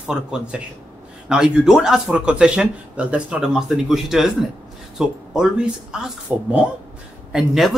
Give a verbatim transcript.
for a concession. Now, if you don't ask for a concession, well, that's not a master negotiator, isn't it? So always ask for more and never